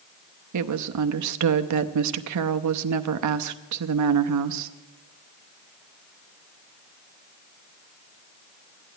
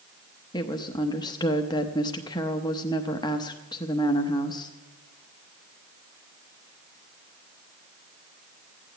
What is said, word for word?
It was understood that Mister Carroll was never asked to the Manor House.